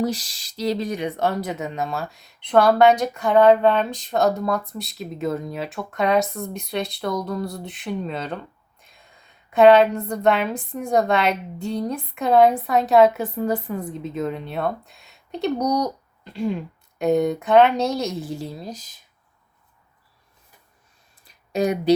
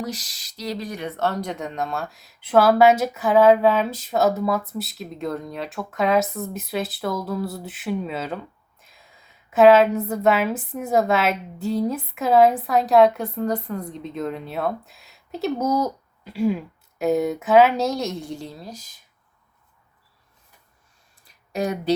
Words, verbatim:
mış diyebiliriz önceden ama şu an bence karar vermiş ve adım atmış gibi görünüyor. Çok kararsız bir süreçte olduğunuzu düşünmüyorum. Kararınızı vermişsiniz ve verdiğiniz kararın sanki arkasındasınız gibi görünüyor. Peki bu e, karar neyle ilgiliymiş? E,